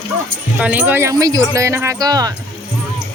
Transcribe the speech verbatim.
ตอนนี้ก็ยังไม่หยุดเลยนะคะก็